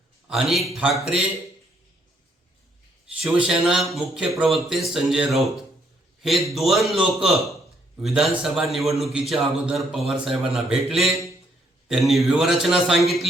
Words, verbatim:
आणि ठाकरे शिवसेना मुख्य प्रवक्ते संजय राऊत हे दोन लोक विधानसभा निवडणुकीच्या अगोदर पवार साहेबांना भेटले. त्यांनी व्यूहरचना सांगितली.